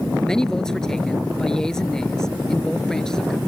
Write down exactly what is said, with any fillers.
Many votes were taken by yeas and nays in both branches of government.